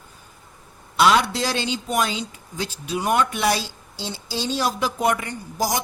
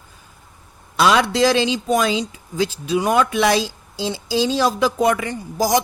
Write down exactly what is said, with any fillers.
Are there any point which do not lie in any of the quadrant? बहुत